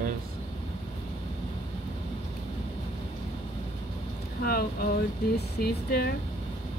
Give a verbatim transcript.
How old this sister?